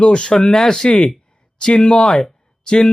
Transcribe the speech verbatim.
তো সন্ন্যাসী চিন্ময় চিন